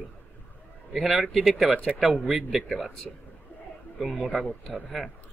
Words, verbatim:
এখানে আমরা কি দেখতে পাচ্ছি, একটা উইক দেখতে পাচ্ছি, একটু মোটা করতে হবে। হ্যাঁ,